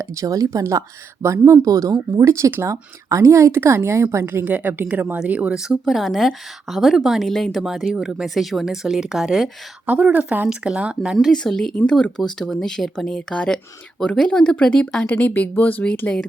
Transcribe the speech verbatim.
Jolly பண்ணலாம். வன்மம் போதும் முடிச்சுக்கலாம். அநியாயத்துக்கு அநியாயம் பண்ணுறீங்க அப்படிங்கிற மாதிரி ஒரு சூப்பரான அவர் பாணியில் இந்த மாதிரி ஒரு மெசேஜ் ஒன்று சொல்லியிருக்காரு. அவரோட ஃபேன்ஸ்க்கெல்லாம் நன்றி சொல்லி இந்த ஒரு போஸ்ட்டை வந்து ஷேர் பண்ணியிருக்காரு. ஒருவேளை வந்து பிரதீப் ஆண்டனி பிக் பாஸ் வீட்டில்